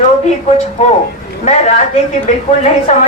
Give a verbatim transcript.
जो भी कुछ हो, मैं राधे की बिल्कुल नहीं समझ